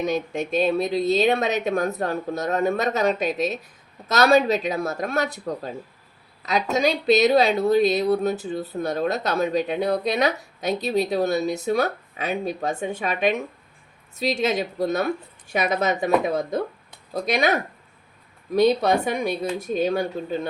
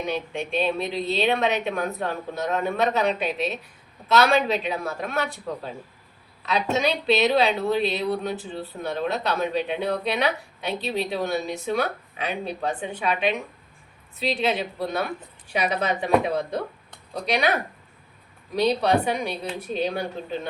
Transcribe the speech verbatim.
అయితే మీరు ఏ నెంబర్ అయితే మనసులో అనుకున్నారో ఆ నెంబర్ కనెక్ట్ అయితే కామెంట్ పెట్టడం మాత్రం మర్చిపోకండి. అట్లనే పేరు అండ్ ఊరు ఏ ఊరు నుంచి చూస్తున్నారో కూడా కామెంట్ పెట్టండి. ఓకేనా? Thank you. మీతో ఉన్నది మీ Suma and me person short and స్వీట్గా చెప్పుకుందాం, శాటభారతం అయితే వద్దు. ఓకేనా? మీ పర్సన్ మీ గురించి ఏమనుకుంటున్నారు?